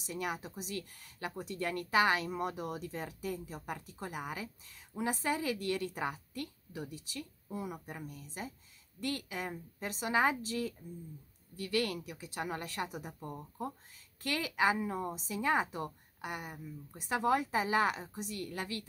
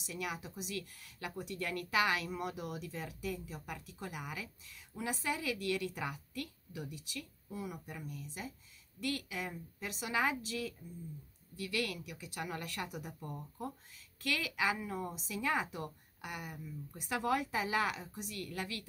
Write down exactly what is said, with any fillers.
segnato così la quotidianità in modo divertente o particolare, una serie di ritratti, dodici, uno per mese, di eh, personaggi mh, viventi o che ci hanno lasciato da poco, che hanno segnato ehm, questa volta la, così, la vita